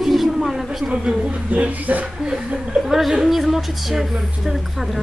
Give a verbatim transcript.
Normalne, weź to. Chyba, żeby nie zmoczyć się w ten kwadrat.